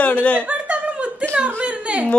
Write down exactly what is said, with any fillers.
മുത്തിന് ഓർമ്മ